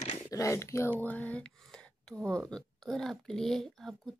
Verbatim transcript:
Right किया हुआ है। तो अगर आपके लिए आपको